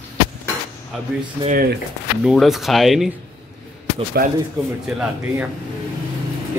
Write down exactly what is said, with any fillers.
अभी इसने नूडल्स खाए नहीं तो पहले इसको मिर्चें लग गई हैं।